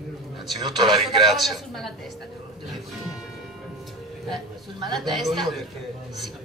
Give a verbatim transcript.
Innanzitutto la ringrazio. Sul malatesta. Eh, sul malatesta. Sì.